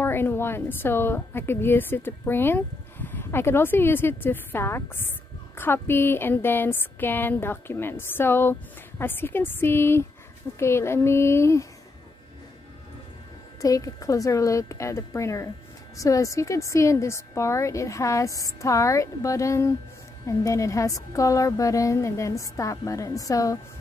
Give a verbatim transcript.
four in one. So I could use it to print. I could also use it to fax, copy, and then scan documents. So as you can see, okay, let me take a closer look at the printer. So as you can see in this part, it has start button, and then it has color button, and then stop button. So